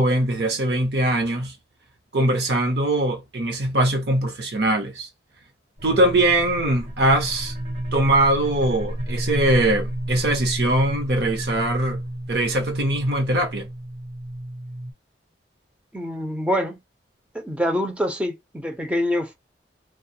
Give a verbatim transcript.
joven desde hace veinte años conversando en ese espacio con profesionales. Tú también has tomado ese, esa decisión de revisar, de revisarte a ti mismo en terapia. Mm, Bueno, de adulto sí, de pequeño